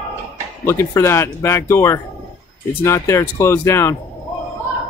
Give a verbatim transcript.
Looking for that back door. It's not there. It's closed down.